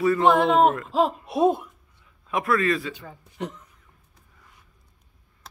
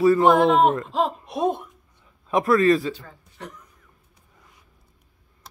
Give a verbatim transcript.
bleeding all over it. Oh, oh. How pretty is it?